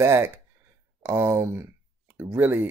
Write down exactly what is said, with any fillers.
fact, um, really